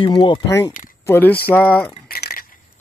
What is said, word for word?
More paint for this side.